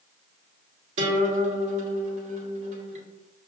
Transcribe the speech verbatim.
(no speech)